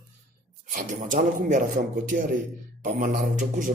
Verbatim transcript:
fa dia manjalako miaraka amiko aty ary mba manaratra koa